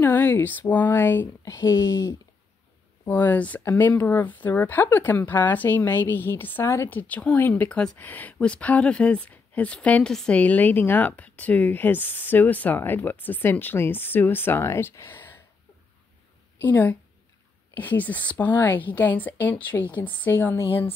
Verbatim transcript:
knows why he was a member of the Republican Party. Maybe he decided to join because it was part of his, his fantasy leading up to his suicide, what's essentially his suicide. You know, he's a spy. He gains entry. You can see on the inside.